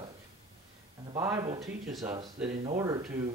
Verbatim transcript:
And the Bible teaches us that in order to